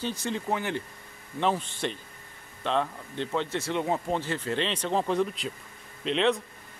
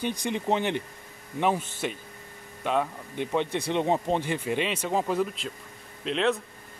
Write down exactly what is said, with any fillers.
de silicone ali. Não sei, tá? Pode ter sido alguma ponta de referência, alguma coisa do tipo. Beleza?